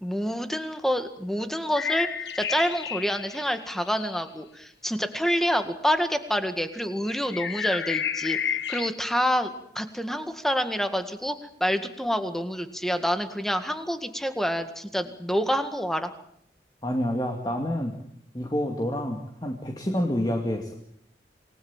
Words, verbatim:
모든 것, 모든 것을 진짜 짧은 거리 안에 생활 다 가능하고, 진짜 편리하고, 빠르게 빠르게, 그리고 의료 너무 잘 돼 있지. 그리고 다 같은 한국 사람이라 가지고 말도 통하고 너무 좋지. 야, 나는 그냥 한국이 최고야. 진짜 너가 한국 와라. 아니야, 야, 나는 이거 너랑 한 백 시간도 이야기했어.